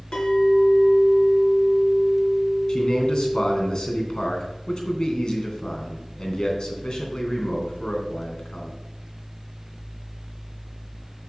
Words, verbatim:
She named a spot in the city park which would be easy to find, and yet sufficiently remote for a quiet cot.